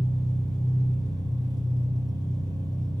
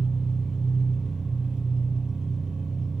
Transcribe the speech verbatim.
(no speech)